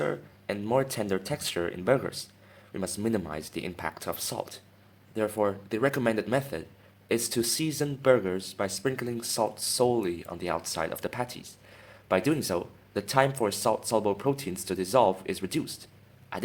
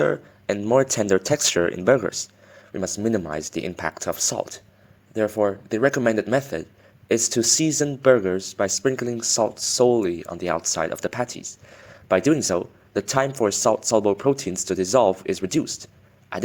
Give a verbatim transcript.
and more tender texture in burgers, we must minimize the impact of salt. Therefore, the recommended method is to season burgers by sprinkling salt solely on the outside of the patties. By doing so, the time for salt-soluble proteins to dissolve is reduced.